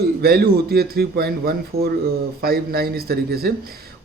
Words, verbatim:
value होती है three point one four five nine इस तरीके से,